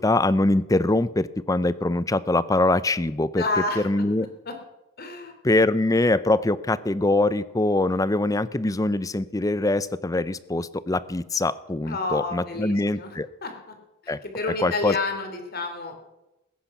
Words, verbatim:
a non interromperti quando hai pronunciato la parola cibo, perché per me Ah. per me è proprio categorico, non avevo neanche bisogno di sentire il resto, t'avrei risposto: "La pizza", punto. Oh, bellissimo. Naturalmente Che ecco, per è un qualcosa italiano diciamo